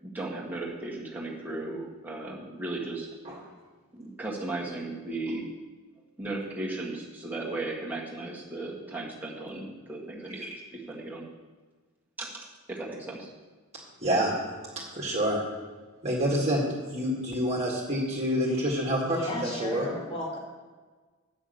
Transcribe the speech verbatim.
don't have notifications coming through. Um, really just customizing the notifications so that way I can maximize the time spent on the things I need to be spending it on. If that makes sense. Yeah, for sure. Magnificent. You do you want to speak to the nutrition health part? Yeah, sure. Well,